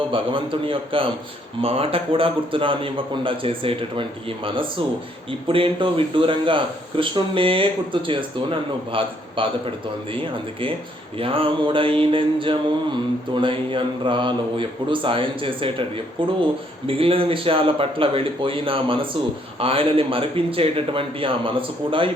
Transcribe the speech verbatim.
భగవంతుని యొక్క మాట కూడా గుర్తు రానివ్వకుండా చేసేటటువంటి ఈ మనస్సు ఇప్పుడేంటో విడ్డూరంగా కృష్ణుణ్ణే గుర్తు చేస్తూ నన్ను బాధ బాధ పెడుతోంది. అందుకే యాముడై నెంజము తుణై అన్రాలో ఎప్పుడు సాయం చేసేటట్టు, ఎప్పుడు మిగిలిన విషయాల పట్ల వెళ్ళిపోయి నా మనసు ఆయనని మరిపించేటటువంటి ఆ మనసు కూడా